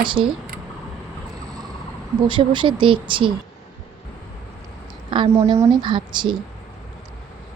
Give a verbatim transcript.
পাশে বসে বসে দেখছি আর মনে মনে ভাবছি